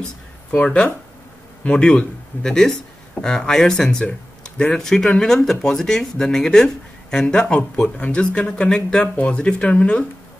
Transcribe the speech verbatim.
for the module, that is uh, I R sensor. There are three terminals, the positive, the negative and the output. I'm just gonna connect the positive terminal